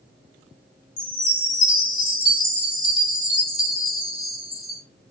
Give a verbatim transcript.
(no speech)